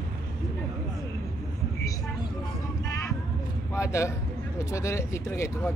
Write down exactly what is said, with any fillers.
Guarda, faccio vedere il traghetto, guarda.